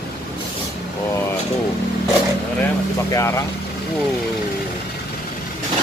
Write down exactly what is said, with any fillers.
Wah tuh, sebenarnya masih pakai arang. Wow.